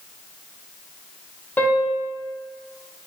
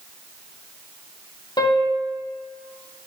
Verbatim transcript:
(no speech)